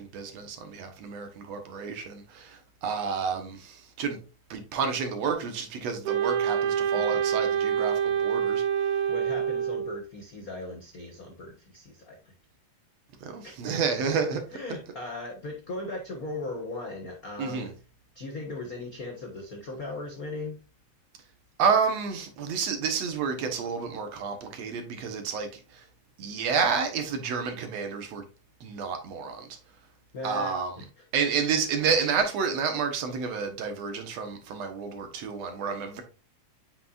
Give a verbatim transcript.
business on behalf of an American corporation. Um, shouldn't be punishing the workers just because the work happens to fall outside the geographical borders. What happens on Bird Feces Island stays on Bird Feces Island. No. uh, but going back to World War One, um, mm-hmm. do you think there was any chance of the Central Powers winning? Um, well, this is this is where it gets a little bit more complicated, because it's like, yeah, if the German commanders were not morons, um, and and this and, that, and that's where and that marks something of a divergence from from my World War Two one, where I'm a